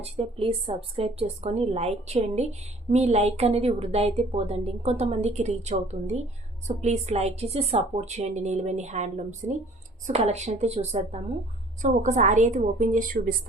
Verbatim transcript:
నచ్చితే please subscribe చేసుకొని like చేయండి. మీ లైక్ అనేది వృధా అయితే పోదండి, ఇంకొంతమందికి రీచ్ అవుతుంది. సో ప్లీజ్ లైక్ చేసి సపోర్ట్ చేయండి నీలవేణి హ్యాండ్లూమ్స్ని. సో కలెక్షన్ అయితే చూసేద్దాము. సో ఒక సారీ అయితే ఓపెన్ చేసి చూపిస్తాను.